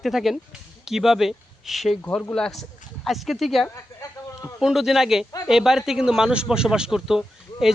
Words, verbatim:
দেখতে থাকেন কিভাবে সেই ঘরগুলো আজকে থেকে পনেরো দিন আগে এই বাড়িতে কিন্তু মানুষ বসবাস করতো।